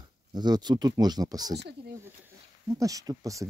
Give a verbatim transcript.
Это вот тут можно посадить. Ну, значит, тут посадить.